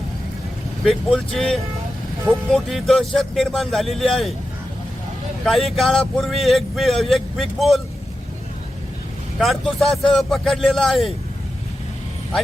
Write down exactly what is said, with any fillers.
बिगबुलची खूप मोठी दहशत निर्माण झालेली आहे. काही काळापूर्वी एक बि एक बिगबुल काडतुसासह पकडलेला आहे.